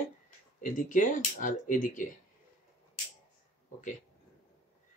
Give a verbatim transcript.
এদিকে আর এদিকে। ওকে